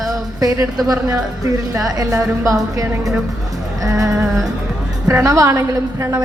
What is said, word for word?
പേരെടുത്ത് പറഞ്ഞാൽ തീരില്ല. എല്ലാവരും ബാവുക്കയാണെങ്കിലും പ്രണവാണെങ്കിലും പ്രണവ